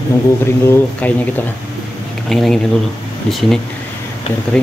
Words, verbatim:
nunggu kering dulu kainnya, kita angin-anginin dulu di sini biar kering.